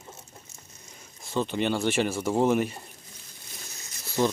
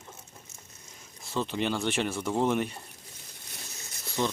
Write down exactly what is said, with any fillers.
Сортом я надзвичайно задоволений. Сорт